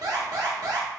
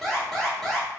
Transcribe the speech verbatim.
(no speech)